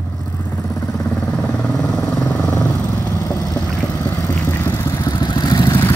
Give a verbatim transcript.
(no speech)